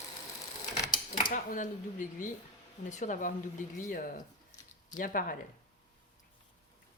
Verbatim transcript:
Comme ça, on a notre double aiguille. On est sûr d'avoir une double aiguille euh, bien parallèle.